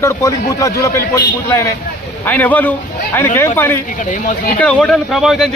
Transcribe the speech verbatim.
polling booth లా Julapalli polling booth లో ఆయన ఆయన ఎవరు ఆయనకి ఏం పని ఇక్కడ ఓటర్లు ప్రభావితం